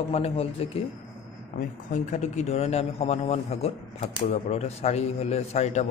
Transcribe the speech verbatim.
মানে হল যে কি আমি সংখ্যাটো কি ধৰণে আমি সমান সমান ভাগত ভাগ কৰিব পাৰো। এটা চাৰি হলে চাৰিটা